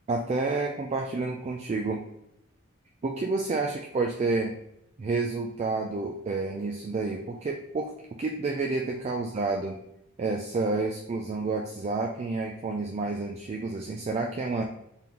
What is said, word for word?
Até compartilhando contigo, o que você acha que pode ter resultado é, nisso daí? Porque, por, o que deveria ter causado essa exclusão do WhatsApp em iPhones mais antigos? Assim, será que é uma